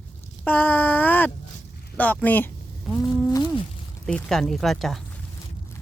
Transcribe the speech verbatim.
ปาดดอกนี่ติดกันอีกแล้วจ้ะ